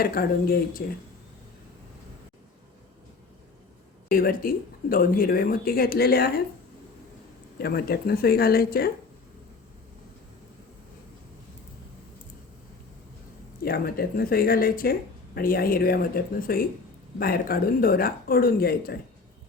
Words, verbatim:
काढून घ्यायचे. वरती दोन हिरवे मोती घेतलेले आहेत, त्या मोत्यातनं सुई घालायचे. या मोत्यातनं सुई घालायचे आणि या हिरव्या मोत्यातनं सुई बाहेर काढून दोरा ओढून घ्यायचा आहे.